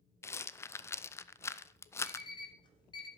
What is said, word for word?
(no speech)